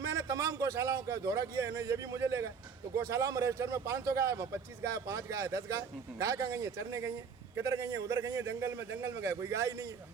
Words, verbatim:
मैंने तमाम गौशालाओं का दौरा किया है, ये भी मुझे ले गए। तो गौशाला में रजिस्टर में पाँच सौ गाय, पच्चीस गाय, पाँच गाय, दस गाय, गाय कहाँ गई है? चरने गई है, किधर गई है? उधर गई है, जंगल में, जंगल में गए, कोई गाय ही नहीं है।